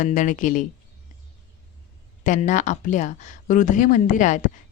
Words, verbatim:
वंदन केले. त्यांना आपल्या हृदय मंदिरात